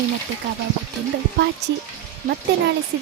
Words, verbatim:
ಮತ್ತೆ ಕಬಾಬು ತಿಂದು ಪಾಚಿ. ಮತ್ತೆ ನಾಳೆ ಸಿಗೋಣ.